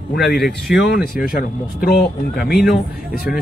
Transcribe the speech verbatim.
una dirección, el Señor ya nos mostró un camino, el Señor